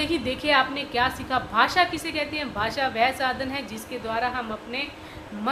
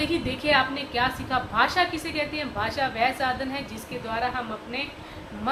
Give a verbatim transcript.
देखिए देखिए आपने क्या सीखा। भाषा किसे कहते हैं? भाषा वह साधन है जिसके द्वारा हम अपने